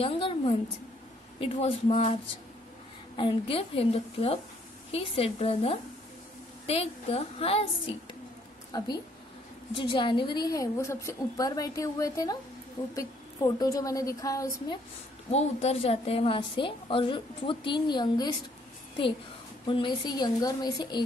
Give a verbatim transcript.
younger month. It was March. And give him the club. He said, brother, take the highest seat. अभी जो जनवरी है वो सबसे ऊपर बैठे हुए थे ना, वो पिक फोटो जो मैंने दिखाया उसमें वो उतर जाते हैं वहां से, और जो वो तीन यंगेस्ट थे उनमें से यंगर में से एक